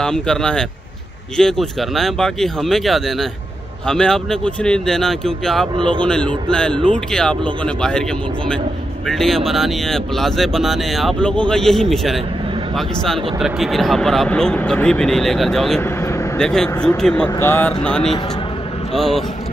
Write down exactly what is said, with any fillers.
काम करना है, ये कुछ करना है, बाकी हमें क्या देना है? हमें आपने कुछ नहीं देना, क्योंकि आप लोगों ने लूटना है। लूट के आप लोगों ने बाहर के मुल्कों में बिल्डिंगें बनानी है, प्लाजे बनाने हैं। आप लोगों का यही मिशन है। पाकिस्तान को तरक्की की राह पर आप लोग कभी भी नहीं लेकर जाओगे। देखें, झूठी मक्कार नानी